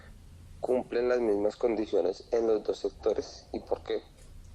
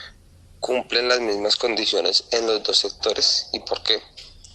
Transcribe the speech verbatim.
cumplen las mismas condiciones en los dos sectores y por qué.